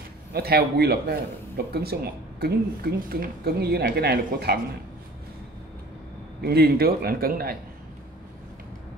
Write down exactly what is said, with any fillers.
nó theo quy luật đó, luật cứng số một, cứng cứng cứng cứng dưới này, cái này là của thận, nghiêng trước là nó cứng đây.